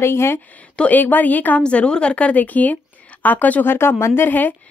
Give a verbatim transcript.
रही हैं तो एक बार ये काम जरूर कर कर देखिए। आपका जो घर का मंदिर है